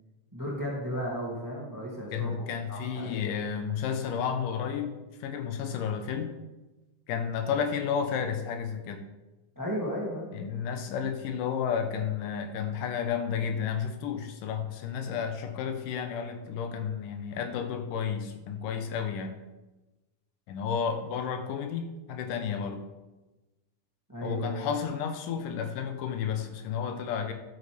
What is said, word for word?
دور جد بقى أوي، فاهم؟ رئيس كان عصابة كان في وبتاع وحاجات زي آه، كده. مسلسل هو عامله قريب، مش فاكر مسلسل ولا فيلم، كان طالع فيه اللي هو فارس حاجة زي كده. أيوه أيوه. الناس قالت فيه اللي هو كان كان حاجة جامدة جدا، أنا ما شفتوش الصراحة، بس الناس شكرت فيه يعني، قالت اللي هو كان يعني أدى الدور كويس، وكان كويس أوي يعني. يعني هو بره الكوميدي حاجة تانية برضه. هو أيوه كان أيوه. حاصر نفسه في الأفلام الكوميدي بس، بس إن هو طلع